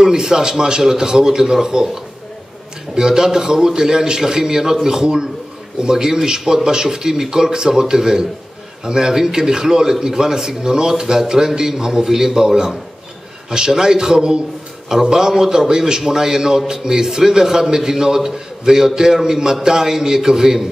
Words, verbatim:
נישא שמה של התחרות למרחוק. באותה תחרות אליה נשלחים ינות מחול ומגיעים לשפוט בה שופטים מכל קצוות תבל, המהווים כמכלול את מגוון הסגנונות והטרנדים המובילים בעולם. השנה התחרו ארבע מאות ארבעים ושמונה ינות מ-עשרים ואחת מדינות ויותר מ-מאתיים יקבים.